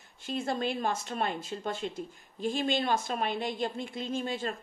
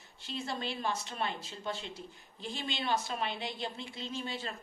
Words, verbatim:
She is the main mastermind, Shilpa Shetty यही main mastermind है। ये अपनी क्लीन इमेज रख